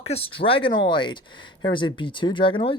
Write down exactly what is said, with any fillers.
Dragonoid. Here is a B two Dragonoid.